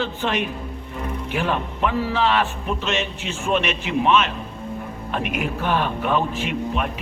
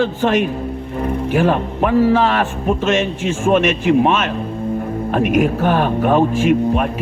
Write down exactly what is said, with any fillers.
जाईल त्याला पन्नास पुतळ्यांची सोन्याची माळ आणि एका गावची पाटी